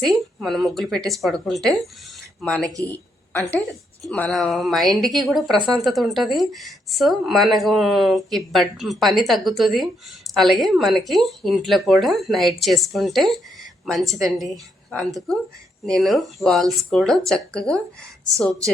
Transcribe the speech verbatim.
మనం ముగ్గులు పెట్టేసి పడుకుంటే మనకి అంటే మన మైండ్కి కూడా ప్రశాంతత ఉంటుంది. సో మనకి బడ్ పని తగ్గుతుంది. అలాగే మనకి ఇంట్లో కూడా నైట్ చేసుకుంటే మంచిదండి. అందుకు నేను వాల్స్ కూడా చక్కగా సోప్